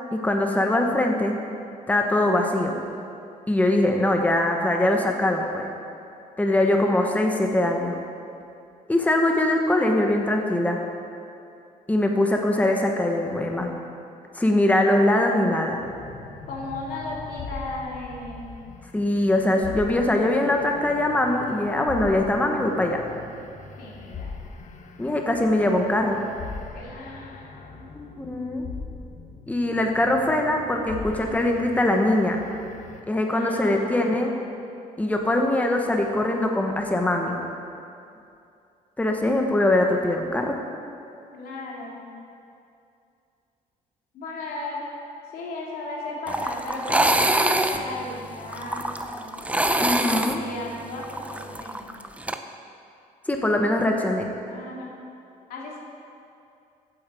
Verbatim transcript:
y cuando salgo al frente estaba todo vacío. Y yo dije, no, ya, o sea, ya lo sacaron, pues. Tendría yo como seis, siete años. Y salgo yo del colegio bien tranquila. Y me puse a cruzar esa calle en Moema, sin mirar a los lados ni nada. Como una loquita de... Sí, o sea, yo vi, o sea, yo vi en la otra calle a mami y dije, ah, bueno, ya está mami, voy para allá. Mi hija casi me llevó un carro. Y el carro frena porque escuché que alguien grita a la niña. Es ahí cuando se detiene y yo por miedo salí corriendo con, hacia mami. Pero sí me pudo haber atropellado un carro. Claro. Bueno, sí, eso de ese pasar. Sí, por lo menos reaccioné.